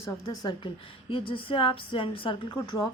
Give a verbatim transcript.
of the circle, ये जिससे आप सर्किल को ड्रॉ